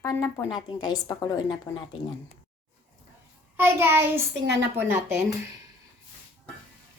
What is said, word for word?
pan na po natin guys. Pakuluin na po natin yan. Hi guys! Tingnan na po natin.